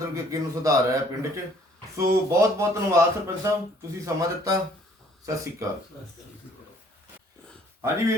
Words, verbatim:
ਕਿੰਨੂੰ ਸੁਧਾਰ ਹੈ ਪਿੰਡ 'ਚ। ਸੋ ਬਹੁਤ ਬਹੁਤ ਧੰਨਵਾਦ ਸਰਪੰਚ ਸਾਹਿਬ, ਤੁਸੀਂ ਸਮਾਂ ਦਿੱਤਾ। ਸਤਿ ਸ਼੍ਰੀ ਅਕਾਲ। ਹਾਂਜੀ।